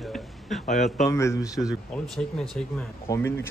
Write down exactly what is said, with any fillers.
Hayattan bezmiş çocuk. Oğlum çekme çekme. Kombin